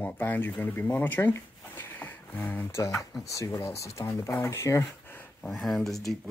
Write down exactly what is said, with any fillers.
what band you're going to be monitoring. And uh, let's see what else is down the bag here. My hand is deep